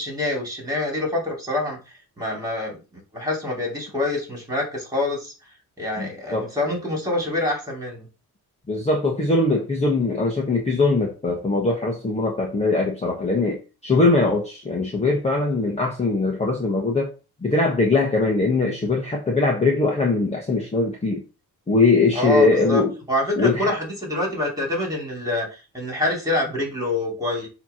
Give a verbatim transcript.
الشناوي، الشناوي اديله فتره بصراحه ما ما ما حاسه ما بيأديش كويس ومش مركز خالص يعني، طب بصراحه ممكن مصطفى شوبير احسن منه. بالظبط، وفي ظلم في ظلم انا شايف ان في ظلم في في موضوع حراسه المرمى بتاعت النادي الاهلي بصراحه، لان شوبير ما يقعدش يعني، شوبير فعلا من احسن الحراس اللي موجوده، بتلعب برجلها كمان، لان شوبير حتى بيلعب برجله احلى من احسن من الشناوي بكتير. وش اه بالظبط، وعلى فكره الكره والح... الحديثه دلوقتي بقت تعتمد ان ال- ان الحارس يلعب برجله كويس.